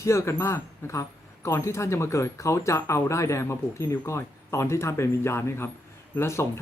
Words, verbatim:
เชื่อกันมากนะครับก่อนที่ท่านจะมาเกิดเขาจะเอาด้ายแดงมาผูกที่นิ้วก้อยตอนที่ท่านเป็นวิญญาณนะครับและส่ง